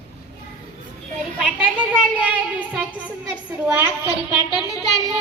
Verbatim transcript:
परिपाठाने झाली आहे दिवसाची सुंदर सुरुवात. परिपाठाने झाली